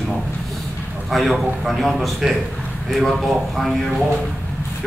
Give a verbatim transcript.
の海洋国家日本として平和と繁栄を